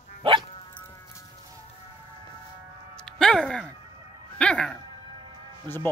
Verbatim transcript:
There's a ball.